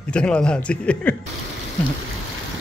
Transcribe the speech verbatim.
你等我下先。